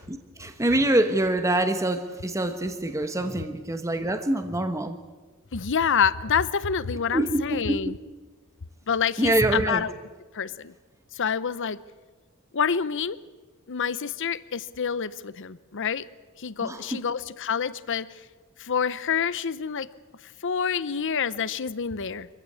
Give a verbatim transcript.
Maybe your your dad is out, is autistic or something because like that's not normal. Yeah, that's definitely what I'm saying. But like Yeah, he's a you're bad right. person. So I was like, what do you mean? My sister is still lives with him, right? He go she goes to college, but for her, she's been like four years that she's been there.